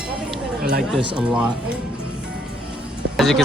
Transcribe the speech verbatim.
I like this a lot. As you can